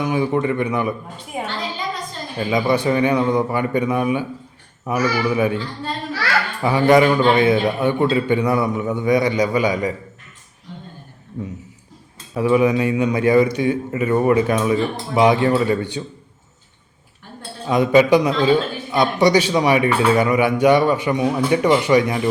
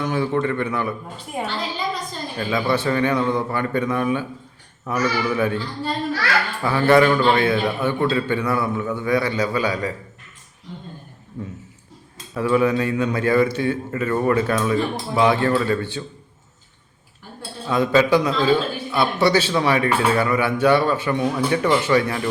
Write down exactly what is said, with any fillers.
ഇത് കൂട്ടൊരു പെരുന്നാൾ എല്ലാ പ്രാവശ്യവും എങ്ങനെയാണ് നമ്മൾ പാണി പെരുന്നാളിന് ആൾ കൂടുതലായിരിക്കും. അഹങ്കാരം കൊണ്ട് പറയുകയില്ല. അത് കൂട്ടൊരു പെരുന്നാൾ നമ്മൾ അത് വേറെ ലെവലല്ലേ. അതുപോലെ തന്നെ ഇന്ന് മര്യാദത്തിയുടെ രൂപം എടുക്കാനുള്ളൊരു ഭാഗ്യം കൂടെ ലഭിച്ചു. അത് പെട്ടെന്ന് ഒരു അപ്രതീക്ഷിതമായിട്ട് കിട്ടിയത്. കാരണം ഒരു അഞ്ചാറ് വർഷം അഞ്ചെട്ട് വർഷമായി ഞാൻ